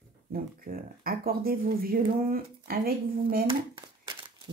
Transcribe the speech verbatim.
Donc, euh, accordez vos violons avec vous-même.